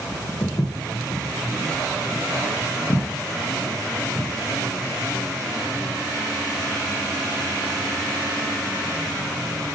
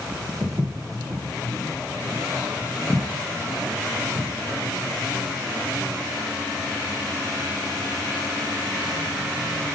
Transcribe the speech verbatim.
(no speech)